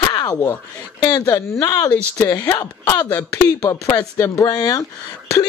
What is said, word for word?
power and the knowledge to help other people, Preston Brown. Please